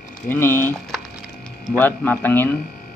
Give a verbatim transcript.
ini buat matengin